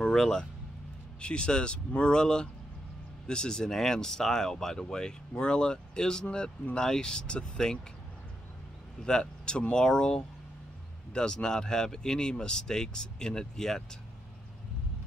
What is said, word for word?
Marilla. She says, Marilla, this is in Anne's style, by the way. Marilla, isn't it nice to think that tomorrow does not have any mistakes in it yet?